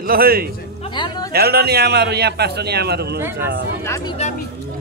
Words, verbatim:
ल है एल्डो नि आमाहरु यहाँ पास्टर नि आमाहरु हुनुहुन्छ